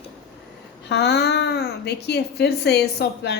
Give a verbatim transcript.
हाँ देखिए फिर से सौ